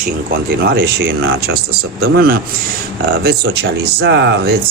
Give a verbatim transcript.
Și în continuare și în această săptămână veți socializa, veți